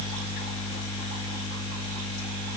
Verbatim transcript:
(no speech)